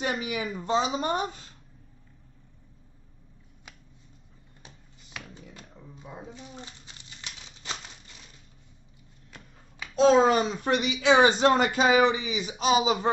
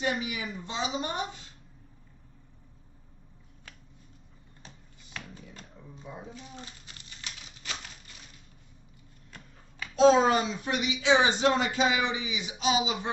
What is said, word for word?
Semyon Varlamov. Semyon Varlamov. Orem for the Arizona Coyotes, Oliver